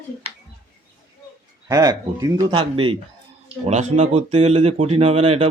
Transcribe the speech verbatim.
হ্যাঁ কঠিন তো থাকবেই, পড়াশোনা করতে গেলে যে কঠিন হবে না এটা